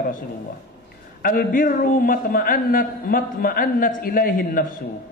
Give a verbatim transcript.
Rasulullah. Al-birru matma'annat matma'annat ilaihin nafsu.